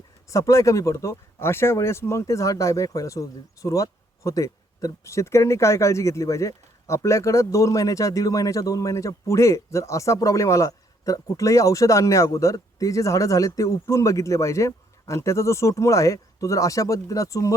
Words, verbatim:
Supply कमी पडतो, अशा वेळेस मग ते झाड डायबॅक व्हायला सुरू सुरुवात होते. तर शेतकऱ्यांनी काय काळजी घेतली पाहिजे, आपल्याकडं दोन महिन्याच्या दीड महिन्याच्या दोन महिन्याच्या पुढे जर असा प्रॉब्लेम आला तर कुठलंही औषध आणण्या अगोदर ते जे झाडं झालेत ते उपटून बघितले पाहिजे आणि त्याचा जो सोटमूळ आहे तो जर अशा पद्धतीनं चुंब